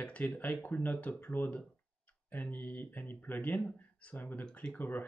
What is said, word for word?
I could not upload any any plugin, so I'm going to click over